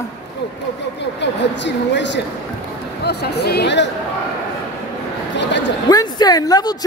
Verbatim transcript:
Go go go go go， 很近很危险。哦，小心！来了，抓单脚。Winston level two。